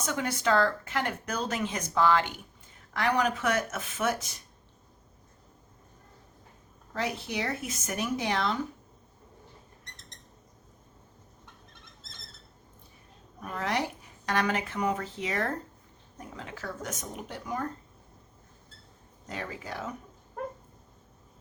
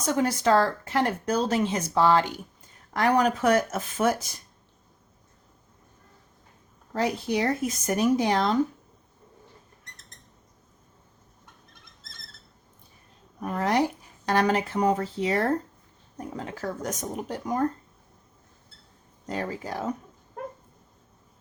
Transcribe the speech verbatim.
Also going to start kind of building his body. I want to put a foot right here. He's sitting down. All right, and I'm going to come over here. I think I'm going to curve this a little bit more. There we go.